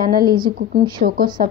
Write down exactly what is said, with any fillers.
channel easy cooking show को सब